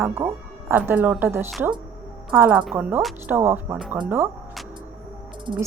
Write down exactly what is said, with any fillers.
ಹಾಗೂ ಅರ್ಧ ಲೋಟದಷ್ಟು ಹಾಲು ಹಾಕ್ಕೊಂಡು ಸ್ಟವ್ ಆಫ್ ಮಾಡಿಕೊಂಡು